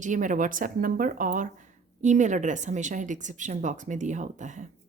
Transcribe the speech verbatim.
जी मेरा WhatsApp number और email address हमेशा ही डिस्क्रिप्शन बॉक्स में दिया होता है।